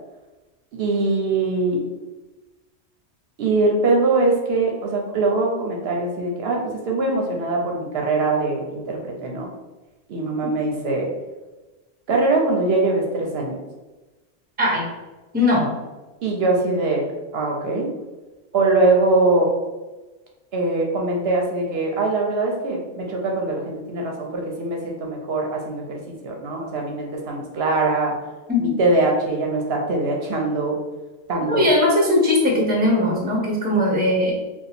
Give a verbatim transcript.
Y, y el pedo es que, o sea, luego comentarios así de que, ay, pues estoy muy emocionada por mi carrera de intérprete, ¿no? Y mamá me dice, carrera cuando ya lleves tres años. Ay, no. Y yo así de, ah, ok. O luego eh, comenté así de que, ay, la verdad es que me choca cuando la gente tiene razón porque sí me siento mejor haciendo ejercicio, ¿no? O sea, mi mente está más clara, mi T D A H ya no está TDAHando tanto. No, y además es un chiste que tenemos, ¿no? Que es como de,